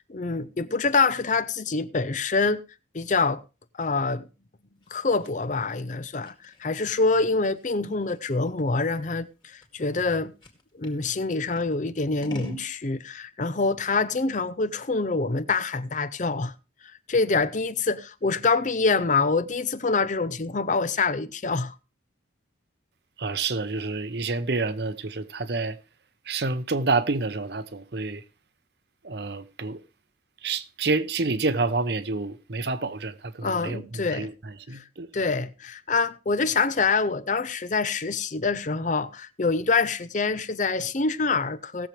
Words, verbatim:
嗯，也不知道是他自己本身比较，呃，刻薄吧，应该算，还是说因为病痛的折磨让他觉得，嗯，心理上有一点点扭曲，然后他经常会冲着我们大喊大叫。这一点儿第一次我是刚毕业嘛，我第一次碰到这种情况，把我吓了一跳。啊，是的，就是一些病人呢，就是他在生重大病的时候，他总会呃不健心理健康方面就没法保证，他可能没有嗯，那么大有对，耐心。对。对，啊，我就想起来我当时在实习的时候，有一段时间是在新生儿科